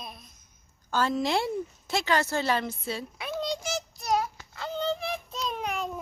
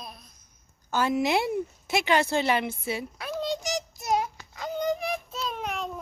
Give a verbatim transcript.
Annen tekrar söyler misin? Anne dedi. Anne dedi anne.